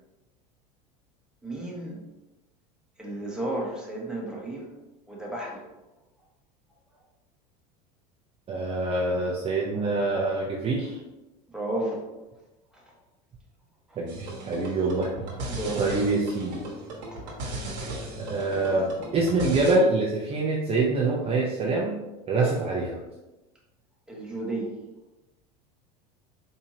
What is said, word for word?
مين اللي زار سيدنا إبراهيم وذبح له؟ آه سيدنا جبريل. برافو. ماشي حبيبي والله. طيب يا سيدي، آه اسم الجبل اللي سفينة سيدنا نوح عليه السلام رست عليها. الجودية.